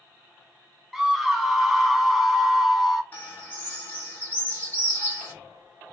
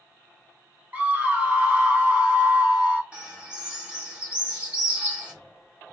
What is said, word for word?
(no speech)